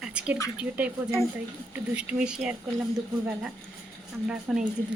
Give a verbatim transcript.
আজকের ভিডিওটা এই পর্যন্তই, একটু দুষ্টুমি শেয়ার করলাম দুপুরবেলা। আমরা এখন এই যে